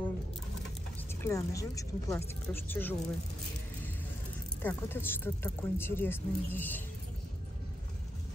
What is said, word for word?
Стеклянный жемчуг, не пластик, потому что тяжелый. Так, вот это что-то такое интересное здесь.